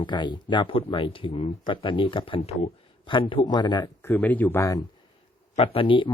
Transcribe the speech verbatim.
ไก่ดาวพุธหมายถึงปัตตนิกับพันธุพันธุมรณะคือไม่ได้อยู่บ้านปัตตนิ